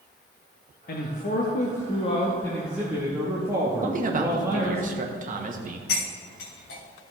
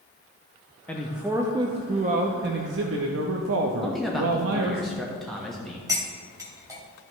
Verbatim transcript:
And he forthwith flew out and exhibited a revolver. One thing about the firing script, Tom, is being